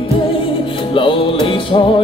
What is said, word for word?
流離在